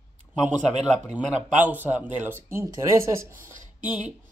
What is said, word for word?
Vamos a ver la primera pausa de los intereses y